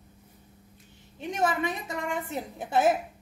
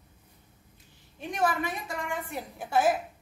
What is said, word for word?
Ini warnanya telur asin ya Kak.